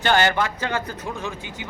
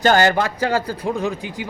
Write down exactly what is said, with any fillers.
বাচ্চা বাচ্চা কাচ্চা ছোট ছোট চিচি